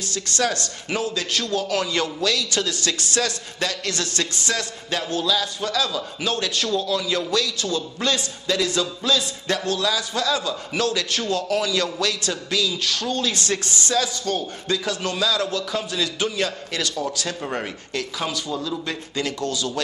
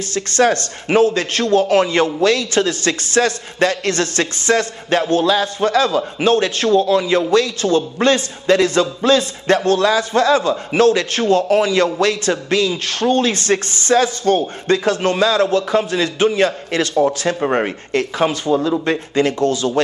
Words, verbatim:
success. Know that you are on your way to the success that is a success that will last forever. Know that you are on your way to a bliss that is a bliss that will last forever. Know that you are on your way to being truly successful, because no matter what comes in this dunya, it is all temporary. It comes for a little bit, then it goes away.